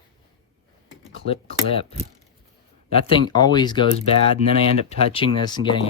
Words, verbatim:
Clip, clip. That thing always goes bad, and then I end up touching this and getting